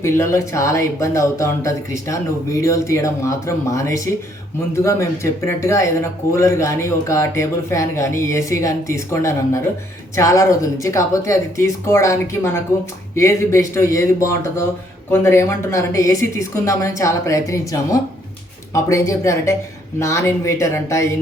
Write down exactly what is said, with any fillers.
పిల్లలకు చాలా ఇబ్బంది అవుతూ ఉంటుంది కృష్ణ, నువ్వు వీడియోలు తీయడం మాత్రం మానేసి ముందుగా మేము చెప్పినట్టుగా ఏదైనా కూలర్ కానీ ఒక టేబుల్ ఫ్యాన్ కానీ ఏసీ కానీ తీసుకోండి అని అన్నారు చాలా రోజుల నుంచి. కాకపోతే అది తీసుకోవడానికి మనకు ఏది బెస్టో ఏది బాగుంటుందో కొందరు ఏమంటున్నారంటే ఏసీ తీసుకుందామని చాలా ప్రయత్నించినాము. అప్పుడు ఏం చెప్పినారంటే నాన్ ఇన్వర్టర్ అంట